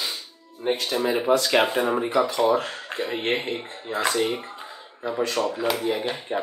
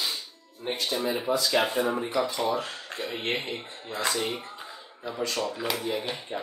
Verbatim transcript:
Next है मेरे पास captain America Thor, ये एक यहाँ से एक यहाँ पर शॉर्पनर दिया गया।